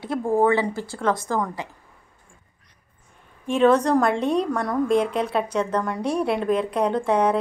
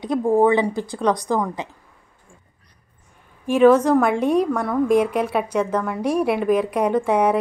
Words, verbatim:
బోల్డ్ అని పిచ్చుకలు వస్తూ ఉంటాయి. ఈరోజు మళ్ళీ మనం బీరకాయలు కట్ చేద్దామండి. రెండు బీరకాయలు తయారై